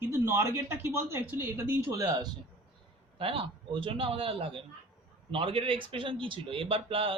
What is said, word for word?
কিন্তু নরগেটটা কি বলতো অ্যাকচুয়ালি এটা দিয়েই চলে আসে, তাই না? ওই জন্য আমাদের আর লাগে না। নরগেটের এক্সপ্রেশন কি ছিল? এবার প্লাস